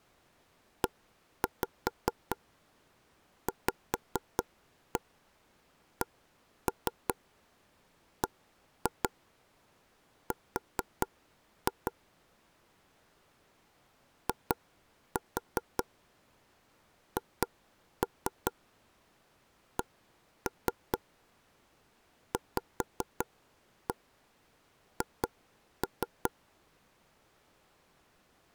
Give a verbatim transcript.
(no speech)